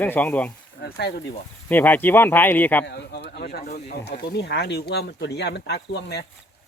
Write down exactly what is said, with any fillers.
ทั้งสองดวงใส่ตัวดีบ่นี่พายจีวอนพายลีครับเอาเอาเอาตัวมีหางดีกว่ามันตัวนี้ยามันตากตวงไหม